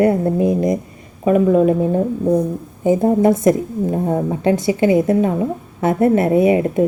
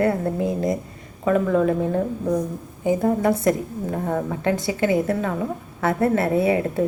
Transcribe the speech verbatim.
அந்த மீன் குழம்புல உள்ள மீன் எதாக இருந்தாலும் சரி, மட்டன் சிக்கன் எதுனாலும் அதை நிறைய எடுத்து